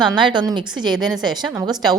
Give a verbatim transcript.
നന്നായിട്ടൊന്ന് മിക്സ് ചെയ്തതിന് ശേഷം നമുക്ക് സ്റ്റൗ